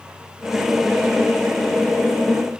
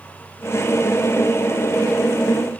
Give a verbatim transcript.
(no speech)